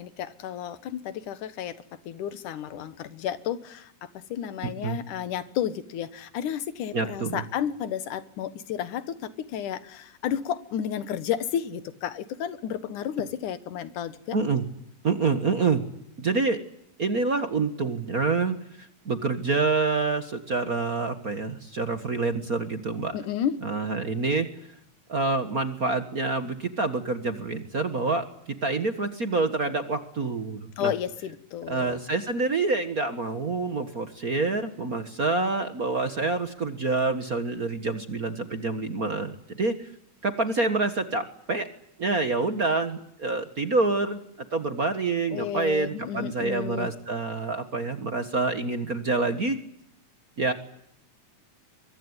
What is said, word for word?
Ini Kak, kalau kan tadi Kakak kayak tempat tidur sama ruang kerja tuh, apa sih namanya, Mhm, eee, nyatu gitu ya. Ada nggak sih kayak nyatu, perasaan pada saat mau istirahat tuh tapi kayak, "Aduh kok mendingan kerja sih?" Gitu Kak. Itu kan berpengaruh nggak sih kayak ke mental juga? mhm, mhm mhm. Jadi inilah untungnya bekerja secara apa ya, secara freelancer gitu, Mbak. Mhm. Eee, ini, eee, manfaatnya be kita bekerja freelancer bahwa kita ini fleksibel terhadap waktu. Oh Nah, iya sih betul. Eee, saya sendiri ya nggak mau memforsir, memaksa bahwa saya harus kerja misalnya dari jam sembilan sampai jam lima. Jadi kapan saya merasa capek, ya ya udah, eee, tidur atau berbaring, Oke, ngapain. Kapan mhm saya mhm. merasa, apa ya, merasa ingin kerja lagi, ya